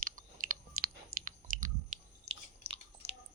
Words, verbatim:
(no speech)